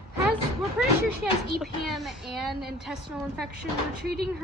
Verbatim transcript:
Has, we're pretty sure she has E P A M and intestinal infection. We're treating her